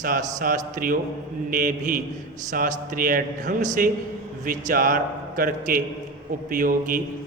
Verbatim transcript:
शास्त्रियों ने भी शास्त्रीय ढंग से विचार करके उपयोगी